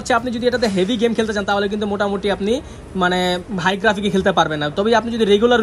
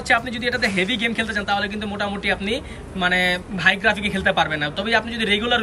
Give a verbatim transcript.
হচ্ছে আপনি যদি এটাতে হেভি গেম খেলতে চান তাহলে কিন্তু মোটামুটি আপনি মানে হাই গ্রাফিকে খেলতে পারবেন না। তবে আপনি যদি রেগুলার